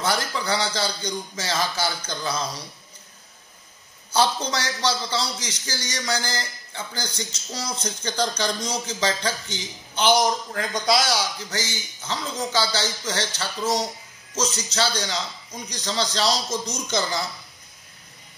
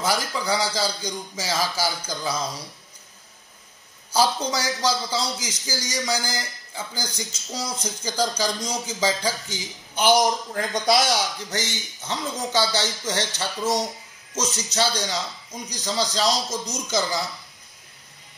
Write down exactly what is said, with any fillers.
प्रभारी प्रधानाचार्य के रूप में यहाँ कार्य कर रहा हूँ। आपको मैं एक बात बताऊं कि इसके लिए मैंने अपने शिक्षकों शिक्षकेतर कर्मियों की बैठक की और उन्हें बताया कि भाई हम लोगों का दायित्व है छात्रों को शिक्षा देना, उनकी समस्याओं को दूर करना।